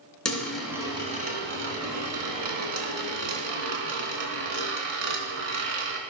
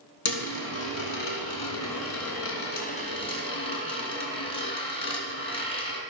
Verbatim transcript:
(no speech)